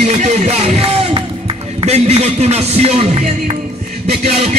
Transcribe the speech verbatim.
Bendigo tu nación. Declaro que